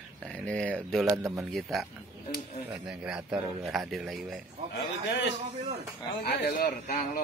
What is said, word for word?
Nah, ini dolan teman kita. Konten kreator udah hadir lagi, Pak. Halo guys. Ada Lur, Kang Lur.